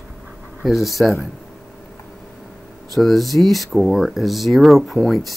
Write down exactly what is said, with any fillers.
is a seven. So the z-score is zero point